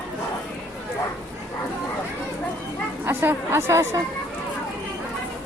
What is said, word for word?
আসো আসো আসো